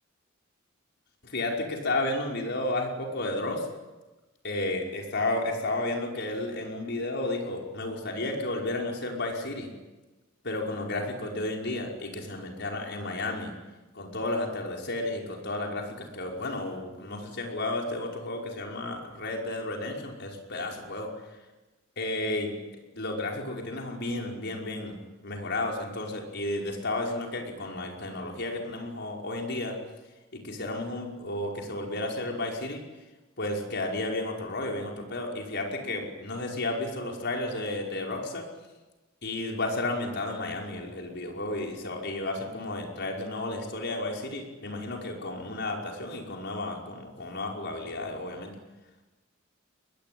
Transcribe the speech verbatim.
Fíjate que estaba viendo un video hace poco de Dross. Eh, estaba, estaba viendo que él en un video dijo, me gustaría que volvieran a hacer Vice City, pero con los gráficos de hoy en día y que se ambientara en Miami, con todos los atardeceres y con todas las gráficas que, bueno, no sé si han jugado este otro juego que se llama Red Dead Redemption, es un pedazo de juego. Eh, los gráficos que tienen son bien, bien, bien mejorados. Entonces, y te estaba diciendo que, que con la tecnología que tenemos ho- hoy en día y quisiéramos un- o que se volviera a hacer el Vice City, pues quedaría bien otro rollo, bien otro pedo. Y fíjate que no sé si has visto los trailers de, de Rockstar y va a ser ambientado en Miami el, el videojuego y, se va, y va a ser como de traer de nuevo la historia de Vice City. Me imagino que con una adaptación y con nueva, con, con nueva jugabilidad, obviamente.